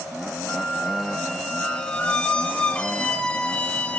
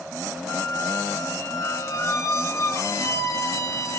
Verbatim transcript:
(no speech)